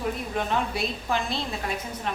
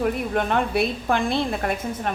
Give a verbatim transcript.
சொல்லி இவ்வளோ நாள் வெயிட் பண்ணி இந்த கலெக்ஷன்ஸ்